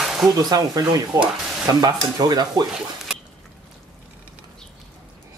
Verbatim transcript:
咕嘟三五分钟以后啊，咱们把粉条给它和一和。